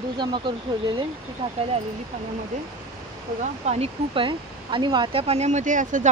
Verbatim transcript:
दूध जमा करून ठेवलेले ते टाकायला आलेली पाण्यामध्ये. बघा पाणी खूप आहे आणि वाहत्या पाण्यामध्ये असं